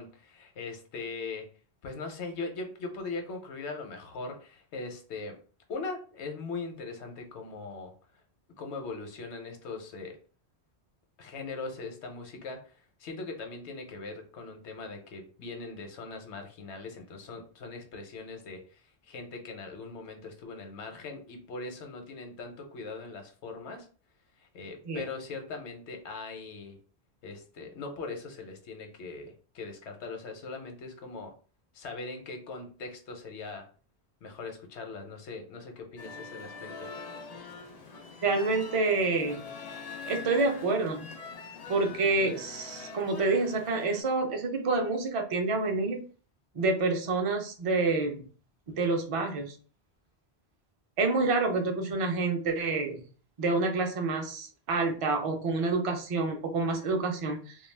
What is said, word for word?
Este, pues no sé, yo, yo, yo podría concluir a lo mejor, este, una, es muy interesante cómo, cómo evolucionan estos eh, géneros, esta música. Siento que también tiene que ver con un tema de que vienen de zonas marginales, entonces son, son expresiones de gente que en algún momento estuvo en el margen y por eso no tienen tanto cuidado en las formas, eh, Sí, pero ciertamente hay, este, no por eso se les tiene que, que descartar, o sea, solamente es como saber en qué contexto sería mejor escucharlas, no sé, no sé qué opinas a ese respecto. realmente estoy de acuerdo, porque s- como te dije, saca- eso, ese tipo de música tiende a venir de personas de, de los barrios. Es muy raro que tú escuches una gente de, de una clase más alta o con una educación o con más educación